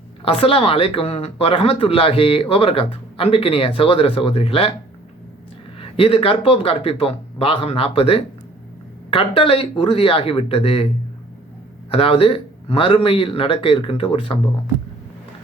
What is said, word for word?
அஸ்ஸலாமு அலைக்கும் வரஹ்மத்துல்லாஹி வபரகாத்து. அன்பிக்கினிய சகோதர சகோதரிகளை, இது கற்போம் கற்பிப்போம் பாகம் நாற்பது. கட்டளை உறுதியாகிவிட்டது. அதாவது மறுமையில் நடக்க இருக்கின்ற ஒரு சம்பவம்.